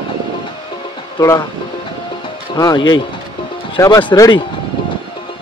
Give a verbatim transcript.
थोड़ा, हाँ यही, शाबाश, रेडी।